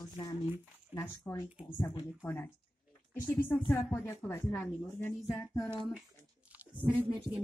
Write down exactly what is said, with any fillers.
oznámim na školy, kedy sa bude konať. Ešte by som chcela poďakovať hlavným organizátorom Strednej